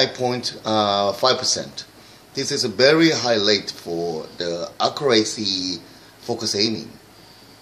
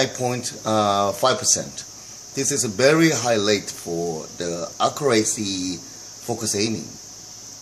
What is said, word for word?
five point five percent. This is a very high rate for the accuracy focus aiming.